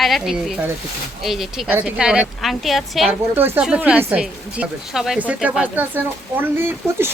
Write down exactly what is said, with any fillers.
কায়রা টিকলি এই যে ঠিক আছে আংটি আছে তারপরে তো আছে সবাই পড়তে পারবেন অনলি পঁচিশ